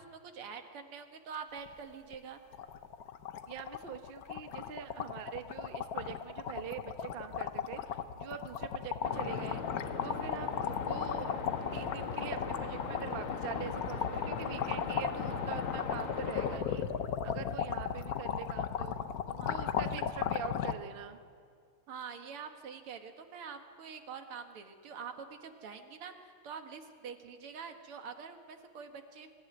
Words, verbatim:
उसमें कुछ ऐड करने होंगे तो आप ऐड कर लीजिएगा। या मैं सोच रही हूँ कि जैसे हमारे जो इस प्रोजेक्ट में जो पहले बच्चे काम करते थे जो अब दूसरे प्रोजेक्ट में चले गए, तो फिर हम उनको तीन दिन के लिए अपने प्रोजेक्ट में अगर वापस डालें ऐसा पॉसिबल, क्योंकि वीकेंड ही है तो उसका उतना काम तो रहेगा नहीं, अगर वो यहाँ पे भी कर ले काम तो उनको उसका भी एक्स्ट्रा पे आउट कर देना। हाँ ये आप सही कह रहे हो। तो मैं आपको एक और काम दे देती हूँ, आप अभी जब जाएंगी ना तो आप लिस्ट देख लीजिएगा, जो अगर उनमें से कोई बच्चे